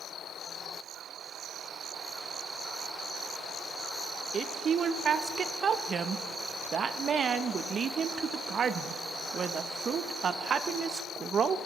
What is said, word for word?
If he would ask it of him, that man would lead him to the garden where the fruit of happiness grows